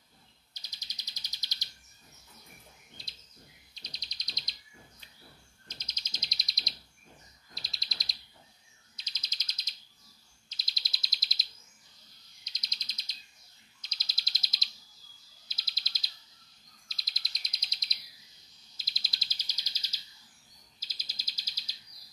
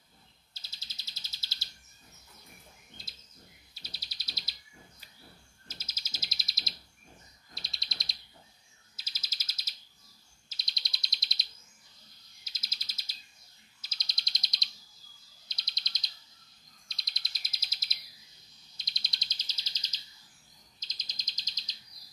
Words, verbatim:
(no speech)